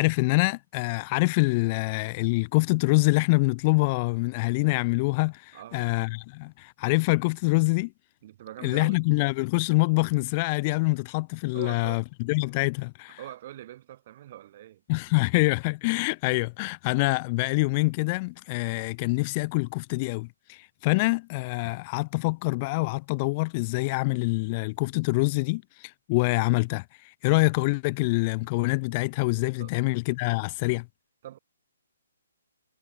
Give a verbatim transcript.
عارف ان انا آه، عارف ال- آه، الكفتة الرز اللي احنا بنطلبها من اهالينا يعملوها. اه، آه، عارفها الكفتة الرز دي دي بتبقى جامده اللي قوي. احنا كنا بنخش المطبخ نسرقها دي قبل ما تتحط في اوعى ال- تقول في الدنيا بتاعتها. اوعى تقول لي بنت بتعرف تعملها ولا ايه؟ ايوه، ايوه. انا بقالي يومين كده آه، كان نفسي اكل الكفتة دي قوي. فانا آه، قعدت افكر بقى وقعدت ادور ازاي اعمل ال- الكفتة الرز دي وعملتها. ايه رأيك اقول لك المكونات بتاعتها وازاي طب بتتعمل كده على السريع؟ طب